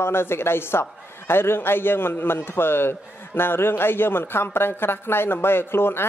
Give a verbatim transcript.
nơi sẽ đây sọc hay riêng ai dân mình mình phờ nào riêng ai dân mình khăm prang khắc này nằm bay luôn á